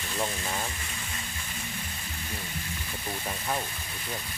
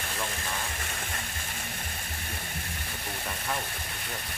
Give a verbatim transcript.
ร่องน้ำประตูทางเข้าเพื่อน